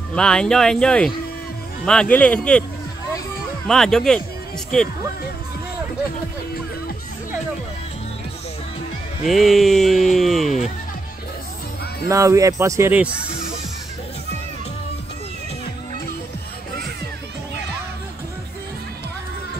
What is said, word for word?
Ma, enjoy, enjoy. Ma, gilik sikit. Ma, joget sikit. Hey. Now we at Pasir Ris.